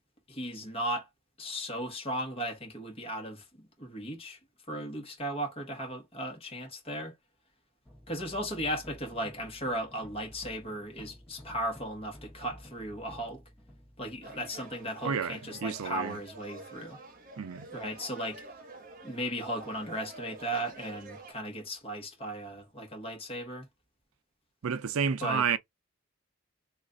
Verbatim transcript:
he's not so strong that I think it would be out of reach for Luke Skywalker to have a, a chance there. Because there's also the aspect of, like, I'm sure a, a lightsaber is powerful enough to cut through a Hulk. Like, that's something that Hulk oh, yeah. can't just, like, Easily. power his way through. Mm-hmm. Right? So, like, maybe Hulk would underestimate that and kind of get sliced by, a like, a lightsaber. But at the same time,